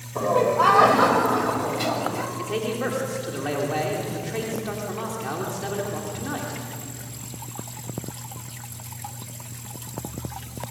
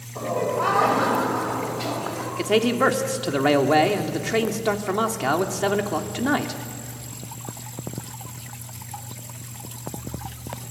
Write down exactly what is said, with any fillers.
It's eighty versts to the railway, and the train starts for Moscow at seven o'clock tonight.